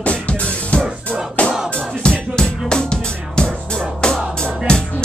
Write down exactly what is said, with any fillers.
First world problem. Just central in your root canal. First world problem. Grab school